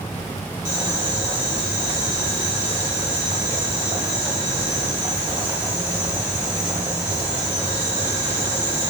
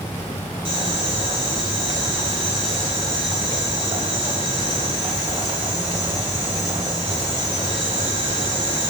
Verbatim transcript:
(no speech)